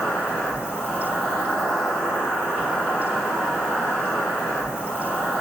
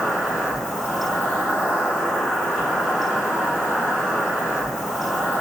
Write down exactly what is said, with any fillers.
(no speech)